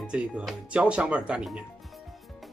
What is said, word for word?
这个焦香味在里面。